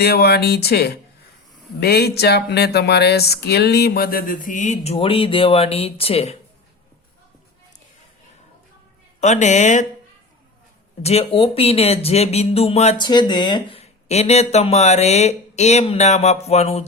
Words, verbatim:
દેવાની છે બે ચાપને તમારે સ્કેલની મદદથી જોડી દેવાની છે અને જે ઓપી ને જે બિંદુમાં છેદે એને તમારે એમ નામ આપવાનું